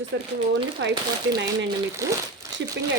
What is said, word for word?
వచ్చేసరికి only five forty nine అండి. మీకు షిప్పింగ్